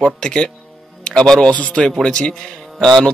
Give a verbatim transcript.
পর থেকে আবারও অসুস্থ হয়ে পড়েছি।